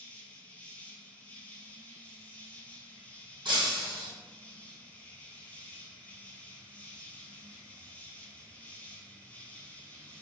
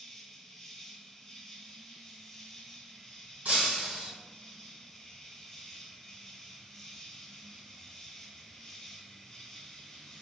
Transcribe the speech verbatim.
(no speech)